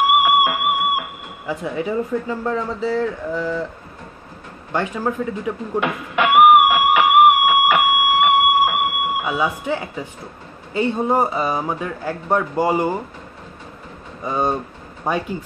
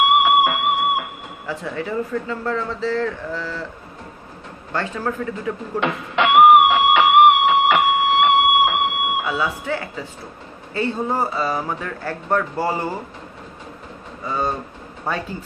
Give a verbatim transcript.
আচ্ছা, এটা হলো ফ্রেট নাম্বার আমাদের বাইশ নাম্বার ফ্রেটে দুটো পুল কোড আর লাস্টে একটা স্ট্রোক। এই হলো আমাদের একবার বলো পাইকিং